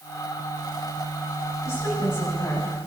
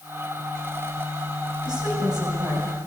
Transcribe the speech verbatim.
The sweetness of life.